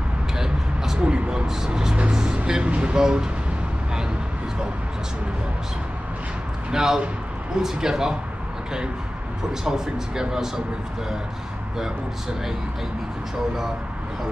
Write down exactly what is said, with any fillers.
Okay, that's all he wants. He just wants him, the gold, and his vocals. That's all he wants. Now, all together, okay, we put this whole thing together. So with the the Audison A E controller, the whole